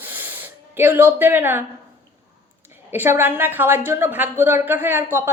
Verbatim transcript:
কেউ লোভ দেবে না। এসব রান্না খাওয়ার জন্য ভাগ্য দরকার হয় আর কপাল